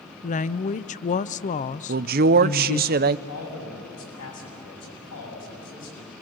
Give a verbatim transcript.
Language was lost. Well, George, she said, I